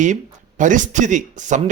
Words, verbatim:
ഈ പരിസ്ഥിതി സംരക്ഷണം